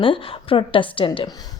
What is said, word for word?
Protestant.